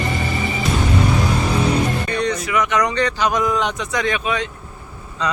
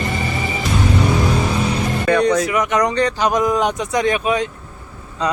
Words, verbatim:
Siwa karongge tabal cacari akoy